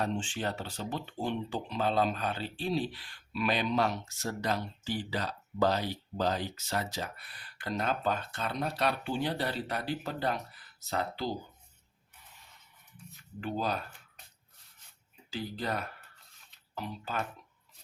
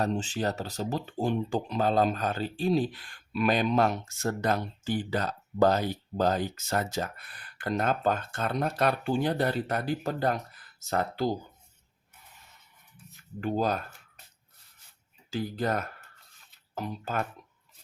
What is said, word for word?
manusia tersebut untuk malam hari ini memang sedang tidak baik-baik saja. Kenapa? Karena kartunya dari tadi pedang. Satu, dua, tiga, empat,